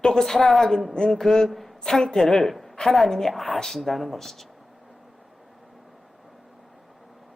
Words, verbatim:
또 그 사랑하는 그 상태를 하나님이 아신다는 것이죠.